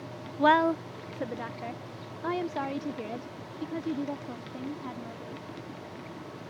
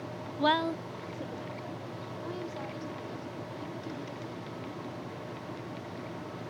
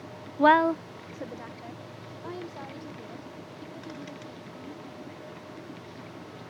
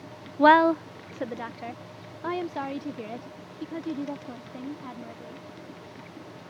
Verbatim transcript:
Well, said the doctor, I am sorry to hear it, because you did a sort of thing admirably.